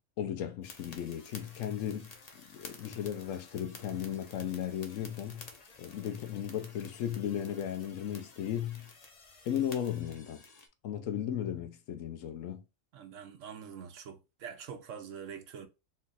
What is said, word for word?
olacakmış gibi geliyor. Çünkü kendi bir şeyler araştırıp kendin makaleler yazıyorken bir de bunu böyle sürekli birilerine beğendirme isteği, emin olamadım ondan. Anlatabildim mi demek istediğim zorluğu? Ha, ben anladım az çok. Ya çok fazla rektör